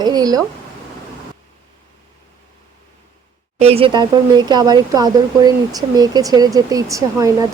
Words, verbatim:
নিল। এই যে তারপর মেয়েকে আবার একটু আদর করে নিচ্ছে, মেয়েকে ছেড়ে যেতে ইচ্ছে হয় না।